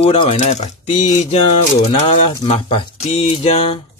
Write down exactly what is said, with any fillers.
Pura vaina de pastilla, huevonadas, más pastilla.